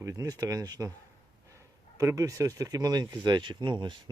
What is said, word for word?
Від міста, звісно, прибився ось такий маленький зайчик. Ну, ось